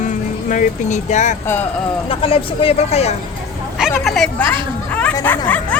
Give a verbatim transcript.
Mary Pineda. Oo. Naka-live si Kuya Bal kaya? Ay, naka-live ba? Kanina.